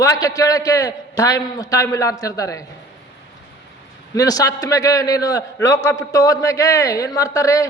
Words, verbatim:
ವಾಕ್ಯ ಕೇಳೋಕ್ಕೆ time time ಇಲ್ಲ ಅಂತಿರ್ತಾರೆ. ನೀನು ಸತ್ತ ಮ್ಯಾಗೆ, ನೀನು ಲೋಕ ಬಿಟ್ಟು ಹೋದ್ಮ್ಯಾಗೆ ಏನು ಮಾಡ್ತಾರೆ?